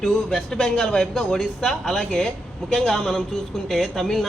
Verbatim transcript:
ఇటు వెస్ట్ బెంగాల్ వైపుగా ఒడిస్సా, అలాగే ముఖ్యంగా మనం చూసుకుంటే తమిళనాడు